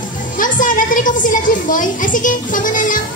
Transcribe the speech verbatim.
Ma'am Sarah, dali ka mo sila, Jimboy. Ay, sige, sama na lang.